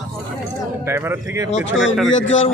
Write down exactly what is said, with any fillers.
ড্রাইভারের থেকে পেছনে একটা